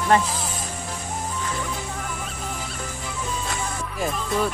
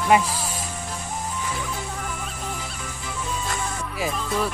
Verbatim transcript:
Nice. Okay, so